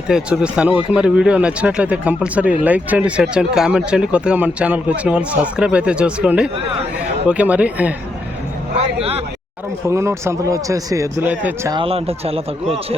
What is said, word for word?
అయితే చూపిస్తాను. ఓకే, మరి వీడియో నచ్చినట్లయితే కంపల్సరీ లైక్ చేయండి, షేర్ చేయండి, కామెంట్ చేయండి. కొత్తగా మన ఛానల్కి వచ్చిన వాళ్ళు సబ్స్క్రైబ్ అయితే చేసుకోండి. ఓకే, మరి పొంగనూరు సంతలో వచ్చేసి ఎద్దులు అయితే చాలా అంటే చాలా తక్కువ వచ్చాయి.